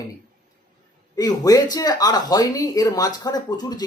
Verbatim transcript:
এই হয়েছে আর হয়নি এর মাঝখানে প্রচুর